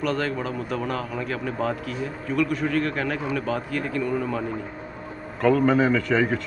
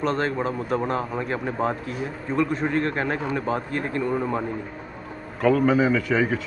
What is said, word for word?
Plaza एक बड़ा मुद्दा बना, हालांकि आपने बात की है। युगल किशोर जी का कहना है कि हमने बात की है लेकिन उन्होंने मानी नहीं। कल मैंने एन एच ए आई के